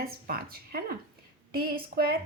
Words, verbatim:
पाँच है ना, टी स्क्वायर